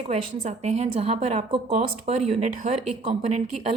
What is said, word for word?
questions आते हैं जहां पर आपको कॉस्ट पर यूनिट हर एक कंपोनेंट की